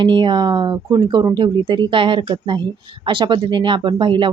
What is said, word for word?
आणि खूण करून ठेवली तरी काय हरकत नाही. अशा पद्धतीने आपण बाही लावू